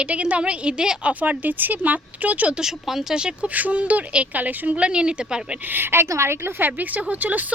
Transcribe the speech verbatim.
এটা কিন্তু আমরা ঈদে অফার দিচ্ছি মাত্র চোদ্দোশো পঞ্চাশে। খুব সুন্দর এই কালেকশনগুলো নিয়ে নিতে পারবেন একদম। আর এগুলো ফ্যাব্রিক্সটা হচ্ছিলো